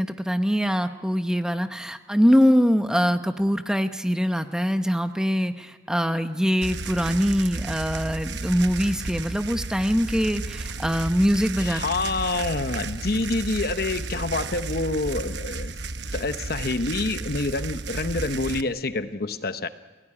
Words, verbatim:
तो पता नहीं है आपको ये वाला अन्नू अ, कपूर का एक सीरियल आता है जहाँ पे अ, ये पुरानी मूवीज़ के मतलब उस टाइम के म्यूज़िक बजाते हाँ, जी, जी, जी। अरे क्या बात है वो अ, स सहेली नहीं रंग रंग रंगोली ऐसे करके कुछ था शायद।